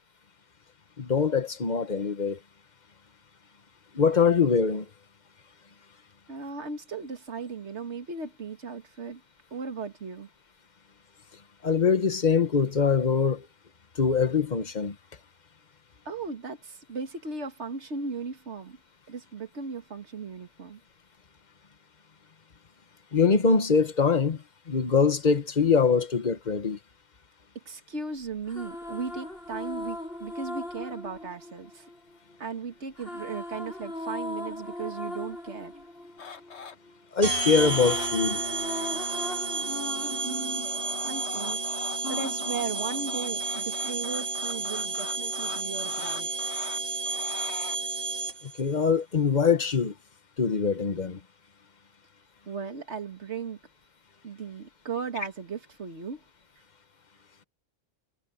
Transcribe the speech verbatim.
Don't act smart anyway. What are you wearing? Uh, I'm still deciding, you know, maybe that beach outfit. What about you? I'll wear the same kurta I wore to every function. Oh, that's basically your function uniform. It has become your function uniform. Uniform saves time. You girls take three hours to get ready. Excuse me, we take time we, because we care about ourselves. And we take uh, kind of like five minutes because you don't care. I care about food. I see. But I swear, one day the flavored food will definitely be your bride. Okay, I'll invite you to the wedding then. Well, I'll bring the curd as a gift for you.